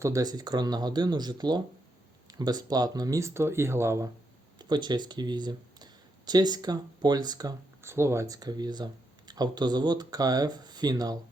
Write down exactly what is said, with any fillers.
сто десять крон на годину, житло, безплатно, місто Іглава, по чеській візі. Чеська, польська, словацька віза. Автозавод ка еф Фінал.